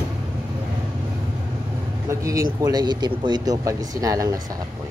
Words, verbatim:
Magiging kulay itim po ito pag isinalang na sa apoy.